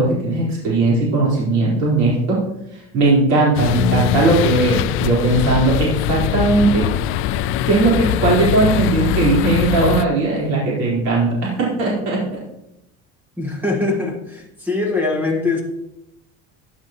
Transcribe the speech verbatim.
que tienes experiencia y conocimiento en esto. Me encanta, me encanta lo que ves. Yo pensando exactamente qué es lo que, cuál de todas las canciones que dice en esta hoja de vida es la que te encanta. Sí, realmente es